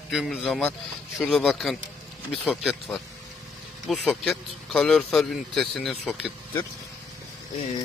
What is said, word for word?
Döktüğümüz zaman şurada bakın bir soket var. Bu soket kalorifer ünitesinin soketidir. Ee,